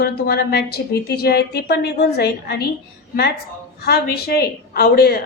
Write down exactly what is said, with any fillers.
करून तुम्हाला मॅथ्सची भीती जी आहे ती पण निघून जाईल आणि मॅथ्स हा विषय आवडेल